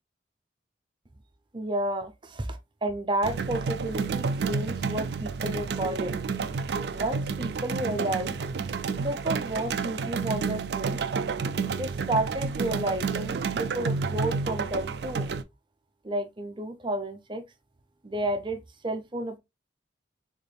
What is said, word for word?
Yeah, and that photogenic changed what people would call it. Once people realized this was not beauty wonder thing, they started realizing they could upload content too. Like in two thousand six, they added cell phone